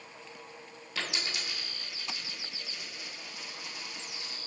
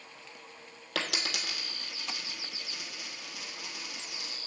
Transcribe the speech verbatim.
(no speech)